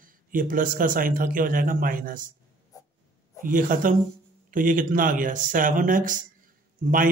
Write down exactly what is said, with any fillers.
ये प्लस का साइन था, क्या हो जाएगा माइनस, ये ख़त्म, तो ये कितना आ गया सेवन एक्स माइनस